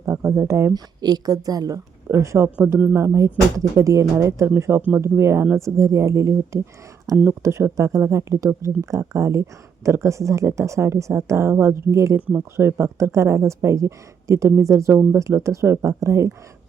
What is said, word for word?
स्वयंपाकाचा टाईम एकच झालं. शॉपमधून मला माहीत नव्हतं ते कधी येणार आहे, तर मी शॉपमधून वेळानंच घरी आलेली होते आणि नुकतं स्वयंपाकाला घातली तोपर्यंत काका आले. तर कसं झालं तर साडेसात वाजून गेलेत. मग स्वयंपाक तर करायलाच पाहिजे. तिथं मी जर जाऊन बसलो तर स्वयंपाक राहील.